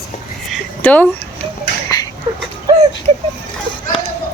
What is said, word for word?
তো